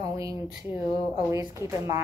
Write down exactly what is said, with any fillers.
Going to always keep in mind